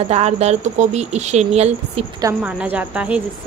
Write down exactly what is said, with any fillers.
दार दर्द को भी इशेनियल सिम्पटम माना जाता है, जिससे